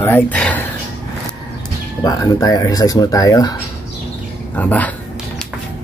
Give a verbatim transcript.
Alright. Ba, ano tayo? Exercise muna tayo. Tama ba?